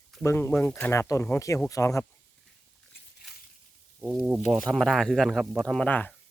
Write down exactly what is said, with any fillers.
เบิ้งเบิ้งขนาดต้นของเคหกสองครับโอ้บ่ธรรมดาคือกันครับบ่ธรรมดา